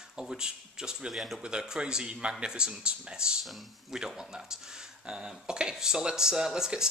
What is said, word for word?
or would just really end up with a crazy, magnificent mess, and we don't want that. Um, okay, so let's uh, let's get started.